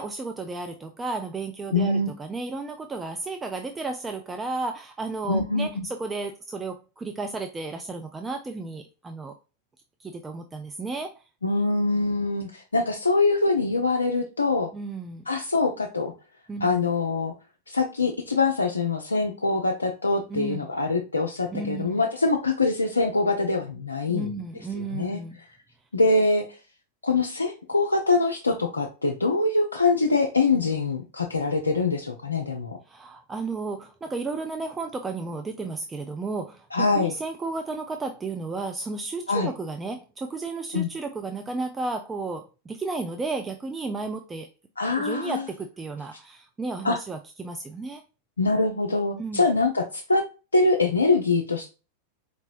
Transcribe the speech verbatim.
お仕事であるとか、あの、勉強であるとうん。かね、いろんなことが成果が出てらっしゃるから、あうの、ね、ん。そこでそれを繰り返されてらっしゃるのかなという風に、あの、き聞いてて思ったんですね。うーん、なんかそういう風に言われると、うん。あ、そうかと。あうん。の、さっき一番最初にも先行型とっていうのうん。があるっておっしゃっうたけれども、ん。私も確実に先行型ではないうん、うーんですよね。ん。で、この先行型の人とかってどういう感じでエンジンかけられてるんでしょうかね、でも。あの、なんかいろいろなね、本とかにも出てますけれども、逆にはい。先行型の方っていうのは、その集中はい。力がね、直前の集うん。中力がなかなかこうできないので、逆に前もって徐々にやってくあっていうような、ね、おあ、あ、話は聞きますよね。なるほど。じゃうん。あなんか使ってるエネルギーとし